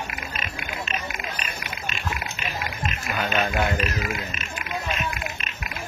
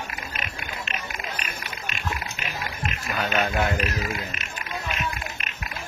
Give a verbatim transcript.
भागा भाग रही है।